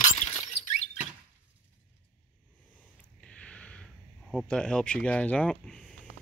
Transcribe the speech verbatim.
Hope that helps you guys out.